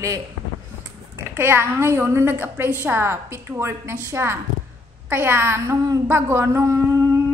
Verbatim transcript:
Kaya ngayon, nung nag-apply siya, pit work na siya. Kaya nung bago, nung